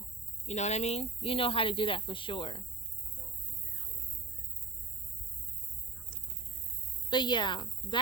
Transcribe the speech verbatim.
You know what I mean? You know how to do that for sure. But yeah, that